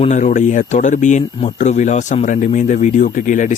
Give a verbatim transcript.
ஓனருடைய தொடர்பு எண் மற்றும் விலாசம் ரெண்டுமே இந்த வீடியோக்கு கீழே